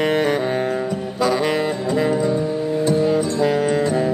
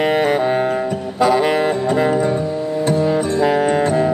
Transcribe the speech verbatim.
(no speech)